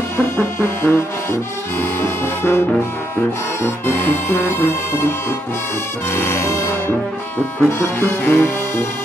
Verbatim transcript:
(no speech)